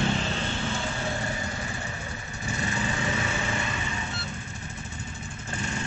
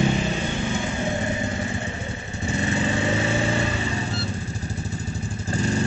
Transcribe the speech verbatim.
(no speech)